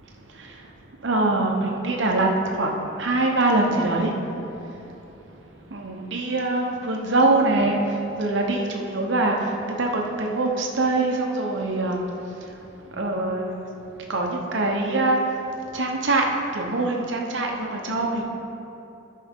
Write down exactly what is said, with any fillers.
Ờ, mình đi Đà Lạt khoảng hai ba lần gì đấy. Ừm, đi, ơ, vườn dâu này, rồi là đi chủ yếu là người ta có những cái homestay, xong rồi, ờ, ờ, có những cái, a, trang trại, kiểu, mô hình trang trại nhưng mà cho mình